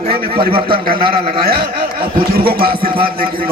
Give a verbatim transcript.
ने परिवर्तन का नारा लगाया और बुजुर्गों का आशीर्वाद लेके